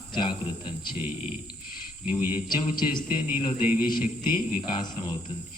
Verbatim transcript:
జాగృతం చేయి. నువ్వు యజ్ఞము చేస్తే నీలో దైవీ శక్తి వికాసం అవుతుంది.